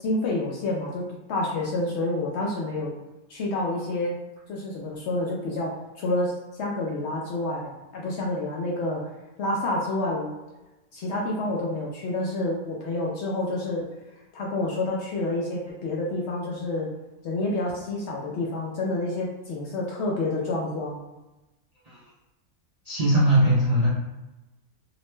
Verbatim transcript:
经费有限嘛，就大学生，所以我当时没有去到一些，就是怎么说呢，就比较除了香格里拉之外，哎，不香格里拉那个拉萨之外，我其他地方我都没有去。但是我朋友之后就是他跟我说，他去了一些别的地方，就是人烟比较稀少的地方，真的那些景色特别的壮观。西藏那边真的那